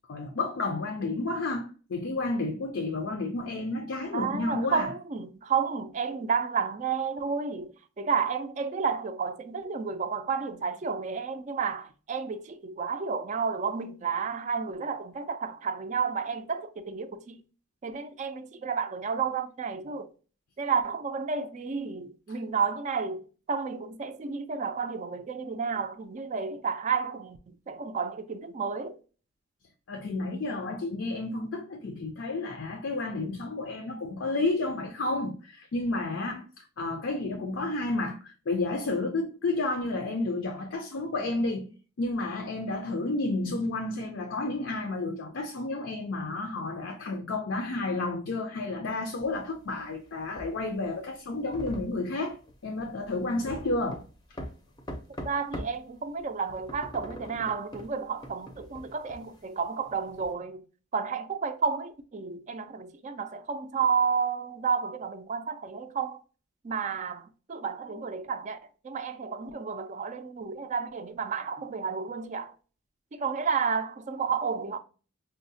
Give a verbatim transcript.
gọi là bất đồng quan điểm quá ha. Vì cái quan điểm của chị và quan điểm của em nó trái ngược À, nhau quá à. không, không, em đang lắng nghe thôi. Với cả em em biết là kiểu có sẽ rất nhiều người có có quan điểm trái chiều với em, nhưng mà em với chị thì quá hiểu nhau đúng không? Mình là hai người rất là tính cách rất thẳng thắn với nhau, mà em rất thích cái tình yêu của chị. Thế nên em với chị mới là bạn của nhau lâu năm như này chứ. Nên là không có vấn đề gì. Mình nói như này, xong mình cũng sẽ suy nghĩ xem là quan điểm của người kia như thế nào, thì như thế thì cả hai cùng sẽ cùng có những cái kiến thức mới. Ờ, thì nãy giờ á, chị nghe em phân tích á, thì chị thấy là cái quan điểm sống của em nó cũng có lý chứ không phải không, nhưng mà ờ, cái gì nó cũng có hai mặt. Vậy giả sử cứ, cứ cho như là em lựa chọn cái cách sống của em đi, nhưng mà em đã thử nhìn xung quanh xem là có những ai mà lựa chọn cách sống giống em mà họ đã thành công, đã hài lòng chưa, hay là đa số là thất bại và lại quay về với cách sống giống như những người khác. Em đã, đã thử quan sát chưa? Thực ra thì em cũng không biết được là người khác sống như thế nào, nhưng những người mà họ sống tự cung tự cấp thì em cũng thấy có một cộng đồng rồi. Còn hạnh phúc hay không ấy thì em nói thật với chị nhé, nó sẽ không cho do với việc là mình quan sát thấy hay không, mà tự bản thân đến người đấy cảm nhận. Nhưng mà em thấy có nhiều người mà kiểu họ lên núi hay ra biển nhưng mà mãi họ không về Hà Nội luôn chị ạ. Thì có nghĩa là cuộc sống của họ ổn thì họ